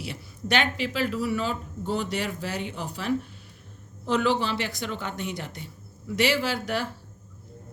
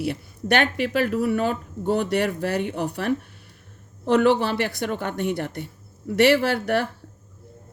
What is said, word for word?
That people do not go there very often, और लोग वहाँ पे अक्सर औकात नहीं जाते। दे वर द